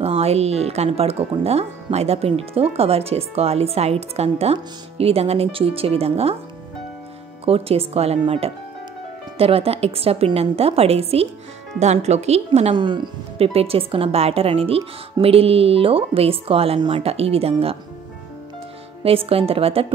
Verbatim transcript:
Oil కనపడుకోకుండా మైదా పిండితో cover చేసుకోవాలి సైడ్స్కి అంతా. ఈ విధంగా నేను చూపించే విధంగా కోట్ చేసుకోవాలన్నమాట. తర్వాత ఎక్స్ట్రా పిండి అంతా పడేసి దాంట్లోకి మనం ప్రిపేర్ చేసుకున్న బ్యాటర్ అనేది మిడిల్లో వేసుకోవాలన్నమాట. ఈ విధంగా వేసుకున్న తర్వాత